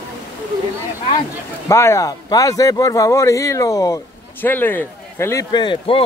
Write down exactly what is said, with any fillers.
Vaya, pase por favor, Hilo, Chele, Felipe, por